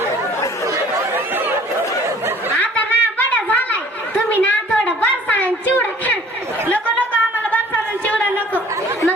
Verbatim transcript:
आता ना बडा झालाय, तुम्ही ना थोडं बरसाण चिवडा खा. नको नको आम्हाला बरसाण चिवडा नको.